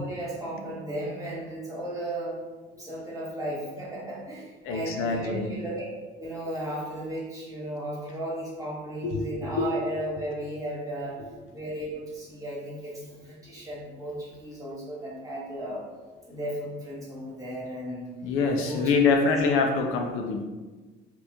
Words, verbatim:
Nobody has conquered them, and it's all a circle of life. And when we Exactly. look at, you know, after which, you know, after all these conquerings in our era where we have, uh, we are able to see, I think it's the British and the Portuguese also that had uh, their footprints over there, and the Yes, we Portuguese. definitely have to come to them.